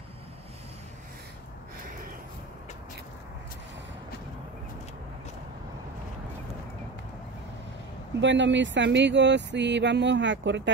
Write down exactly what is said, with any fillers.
Bueno, mis amigos, y vamos a cortar